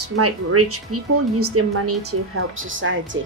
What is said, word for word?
Might rich people use their money to help society?